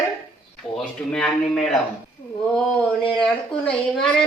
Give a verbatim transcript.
Post man ని madam. ఓ నేను అనుకున్నా ఈమె